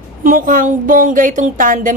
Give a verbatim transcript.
Mukhang bongga itong tandem